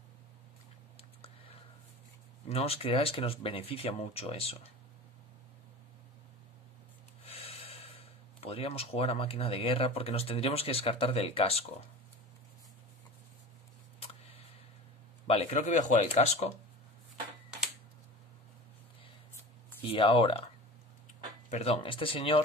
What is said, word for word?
No os creáis que nos beneficia mucho eso. Podríamos jugar a máquina de guerra porque nos tendríamos que descartar del casco. Vale, creo que voy a jugar el casco. Y ahora... Perdón, este señor